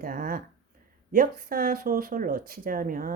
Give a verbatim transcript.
있다. 역사 소설로 치자면